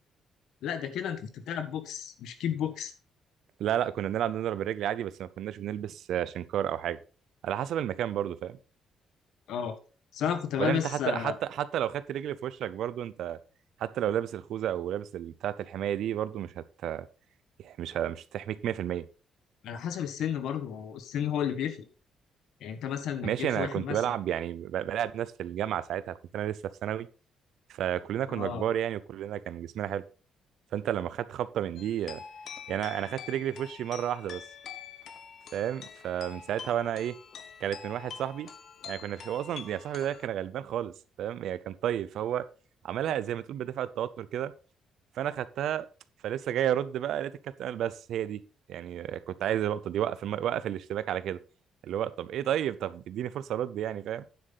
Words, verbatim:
لا ده كده انت كنت بتلعب بوكس مش كيك بوكس. لا لا، كنا بنلعب نضرب الرجل عادي، بس ما كناش بنلبس آه، شنكار او حاجه، على حسب المكان برضو فاهم. اه بس انا كنت وبعدين انت بلبس حتى حتى آه، حتى لو خدت رجل في وشك برضو انت، حتى لو لابس الخوذه او لابس بتاعه الحمايه دي برضو مش هت مش ه... مش هتحميك مية في المية. على حسب السن برضه، ما هو السن هو اللي بيفرق. يعني انت مثلا ماشي، لقيت انا واحد كنت مثلا. بلعب يعني ب- بلعب ناس في الجامعه ساعتها، كنت انا لسه في ثانوي، فكلنا كنا كبار اه يعني، وكلنا كان جسمنا حلو. فانت لما خدت خبطه من دي، يعني انا أنا خدت رجلي في وشي مره واحده بس فاهم. فمن ساعتها وانا ايه، كانت من واحد صاحبي، يعني كنا في، هو اصلا يعني صاحبي ده كان غلبان خالص فاهم، يعني كان طيب، فهو عملها زي ما تقول بدافع التوتر كده. فانا خدتها، فلسه جاي ارد بقى لقيت الكابتن قال بس هي دي، يعني كنت عايز اللقطه دي، وقف الم... وقف الاشتباك على كده، اللي هو طب ايه، طيب طب اديني فرصه ارد يعني فاهم.